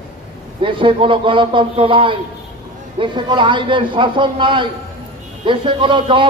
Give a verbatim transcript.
দেশে কোনো গণতন্ত্র নাই, দেশে কোনো আইনের শাসন নাই, দেশে কোনো জবাব